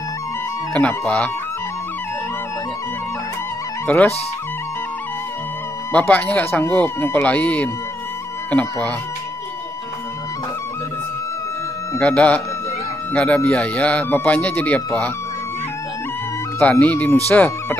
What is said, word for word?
Kenapa? Karena banyak teman-teman. Terus bapaknya nggak sanggup nyekolahin. Iya. Kenapa? Nggak ada nggak ada biaya. Bapaknya jadi apa? Petani di Nusa.